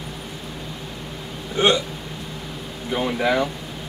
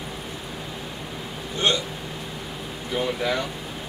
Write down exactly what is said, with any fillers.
Ugh. Going down.